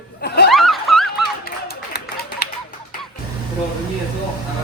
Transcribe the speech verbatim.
그럼 의미에서